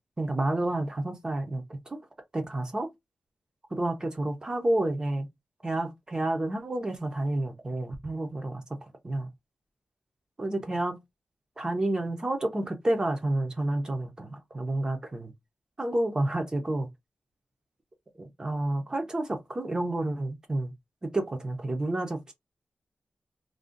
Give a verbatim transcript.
그러니까 만으로 한 다섯 살이었겠죠? 그때 가서 고등학교 졸업하고 이제 대학, 대학은 한국에서 다니려고 한국으로 왔었거든요. 어, 이제 대학 다니면서 조금 그때가 저는 전환점이었던 것 같아요. 뭔가 그 한국 와가지고 어, 컬처 쇼크 이런 거를 좀 느꼈거든요. 되게 문화적